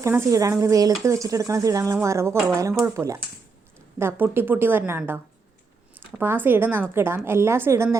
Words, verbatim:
എടുക്കുന്ന സീഡാണെങ്കിൽ വെയിലത്ത് വെച്ചിട്ട് എടുക്കുന്ന സീഡാണെങ്കിലും വറവ് കുറവായാലും കുഴപ്പമില്ല. ഇതാ പൊട്ടി പൊട്ടി വരണുണ്ടോ. അപ്പോൾ ആ സീഡ് നമുക്കിടാം. എല്ലാ സീഡും